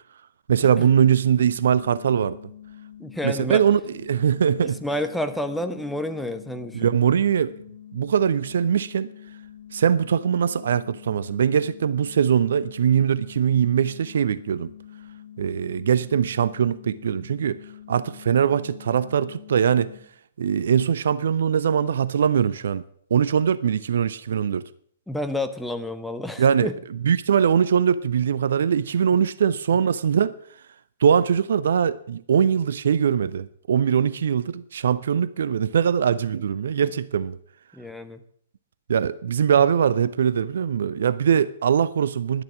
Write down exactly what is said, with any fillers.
Mesela bunun öncesinde İsmail Kartal vardı. Yani Mesela ben ben onu İsmail Kartal'dan Mourinho'ya sen ya düşün. Mourinho'ya bu kadar yükselmişken sen bu takımı nasıl ayakta tutamazsın? Ben gerçekten bu sezonda iki bin yirmi dört-iki bin yirmi beşte şey bekliyordum. Ee, gerçekten bir şampiyonluk bekliyordum. Çünkü artık Fenerbahçe taraftarı tut da yani e, en son şampiyonluğu ne zamanda hatırlamıyorum şu an. on üç on dört müydü? iki bin on üç-iki bin on dört. Ben de hatırlamıyorum valla. Yani büyük ihtimalle on üç on dörttü bildiğim kadarıyla. iki bin on üçten sonrasında doğan çocuklar daha on yıldır şey görmedi. on bir on iki yıldır şampiyonluk görmedi. Ne kadar acı bir durum ya. Gerçekten bu. Yani. Ya bizim bir abi vardı hep öyle der biliyor musun? Ya bir de Allah korusun bu